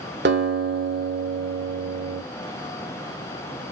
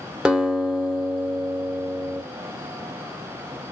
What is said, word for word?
(no speech)